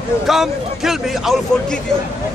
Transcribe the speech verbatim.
Come, kill me, I will forgive you.